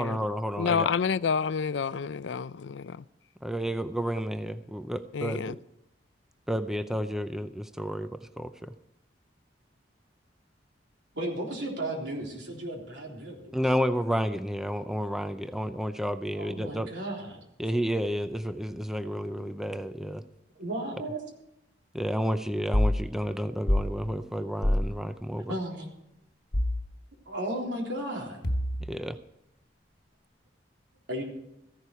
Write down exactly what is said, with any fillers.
Hold on, hold on, hold on. No, I'm gonna go. I'm gonna go. I'm gonna go. I'm gonna go. Okay, go, go bring him in here. Go, go, go yeah. ahead. Go ahead, B. Tell us your, your your story about the sculpture. Wait, what was your bad news? You said you had bad news. No, wait for Ryan getting here. I want, I want Ryan to get. I want, I want y'all to be here. Oh don't, my God. Yeah, he. Yeah, yeah. It's, it's it's like really really bad. Yeah. What? Yeah, I want you. I want you. Don't don't don't go anywhere. Wait for like Ryan. Ryan, come over. Oh my God. Yeah. Are you?